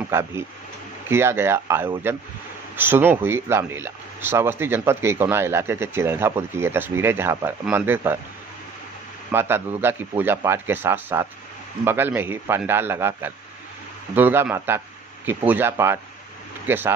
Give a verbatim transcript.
का भी किया गया आयोजन। शुरू हुई रामलीला। श्रावस्ती जनपद के इकोना इलाके के चिरैधापुर की ये तस्वीरें, जहां पर मंदिर पर माता दुर्गा की पूजा पाठ के साथ साथ बगल में ही पंडाल लगाकर दुर्गा माता की पूजा पाठ के साथ